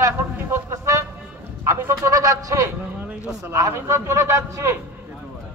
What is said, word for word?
এখন কি বলতেছেন আমি তো চলে যাচ্ছি আমি তো চলে যাচ্ছি